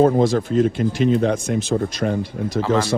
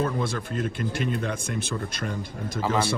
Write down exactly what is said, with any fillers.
important was it for you to continue that same sort of trend and to go some